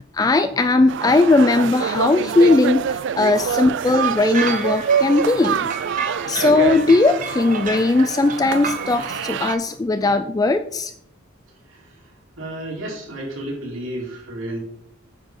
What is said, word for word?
I am. I remember how healing a simple rainy walk can be. So, do you think rain sometimes talks to us without words? Uh, yes, I truly believe rain